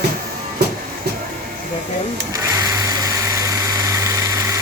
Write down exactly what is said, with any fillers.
দেখেন